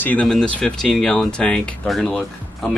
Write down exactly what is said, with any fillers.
See them in this fifteen gallon tank. They're gonna look amazing.